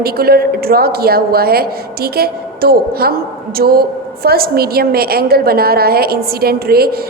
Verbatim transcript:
Perpendicular draw किया हुआ है, ठीक है। तो हम जो फर्स्ट मीडियम में एंगल बना रहा है इंसिडेंट रे